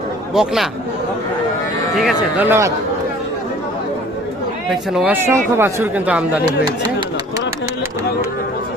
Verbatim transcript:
বকনা। ঠিক আছে, ধন্যবাদ। দেখছেন অসংখ্য বাছুর কিন্তু আমদানি হয়েছে।